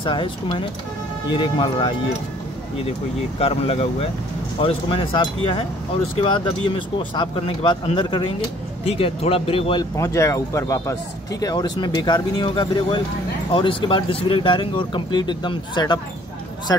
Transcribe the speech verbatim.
ऐसा है, इसको मैंने ये रेक मार रहा है, ये ये देखो ये कार्बन लगा हुआ है और इसको मैंने साफ़ किया है। और उसके बाद अभी हम इसको साफ़ करने के बाद अंदर करेंगे, ठीक है। थोड़ा ब्रेक ऑयल पहुंच जाएगा ऊपर वापस, ठीक है, और इसमें बेकार भी नहीं होगा ब्रेक ऑयल। और इसके बाद डिस्क ब्रेक डालेंगे और कंप्लीट एकदम सेटअप